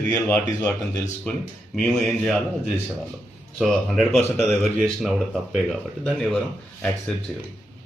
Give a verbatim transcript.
Real what is what అని తెలుసుకొని మేము ఏం చేయాలో అది చేసేవాళ్ళం. సో హండ్రెడ్ పర్సెంట్ అది ఎవరు చేసినా కూడా తప్పే కాబట్టి దాన్ని ఎవరు యాక్సెప్ట్ చేయరు.